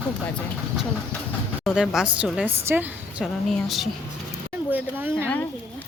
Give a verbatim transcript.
খুব বাজে। চলো ওদের বাস চলে এসছে, চলো নিয়ে আসি।